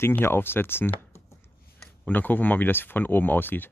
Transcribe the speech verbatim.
Ding hier aufsetzen. Und dann gucken wir mal, wie das von oben aussieht.